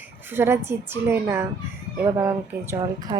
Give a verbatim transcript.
শসাটা ছিঁড়ছিলই না। এবার বাবা আমাকে জল খাই